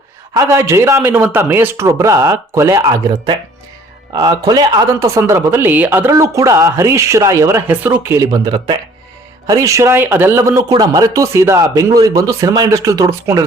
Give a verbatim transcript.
ಆಗ ಜಯರಾಮ್ ಎನ್ನುವಂಥ ಮೇಷ್ಟ್ರೊಬ್ಬರ ಕೊಲೆ ಆಗಿರುತ್ತೆ. ಕೊಲೆ ಆದಂಥ ಸಂದರ್ಭದಲ್ಲಿ ಅದರಲ್ಲೂ ಕೂಡ ಹರೀಶ್ ರಾಯ್ ಅವರ ಹೆಸರು ಕೇಳಿ ಬಂದಿರುತ್ತೆ. ಹರೀಶ್ ರಾಯ್ ಅದೆಲ್ಲವನ್ನೂ ಕೂಡ ಮರೆತು ಸೀದಾ ಬೆಂಗಳೂರಿಗೆ ಬಂದು ಸಿನಿಮಾ ಇಂಡಸ್ಟ್ರಿಯಲ್ಲಿ ತೊಡಗಿಸ್ಕೊಂಡಿರ್ತಾರೆ.